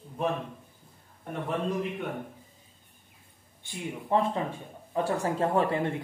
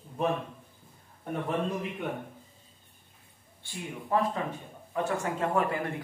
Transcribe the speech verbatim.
one અને one નું વિકલન જીરો કોન્સ્ટન્ટ છે, અચળ સંખ્યા હોય તો એનું